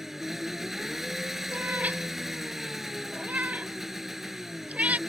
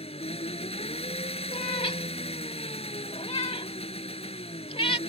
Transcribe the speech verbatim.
(no speech)